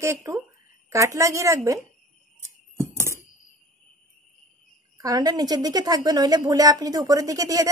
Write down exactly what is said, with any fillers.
একটু কাট লাগিয়ে রাখবেন, কারণটা নিচের দিকে থাকবে, নইলে ভুলে আপনি যদি উপরের দিকে দিয়ে দেন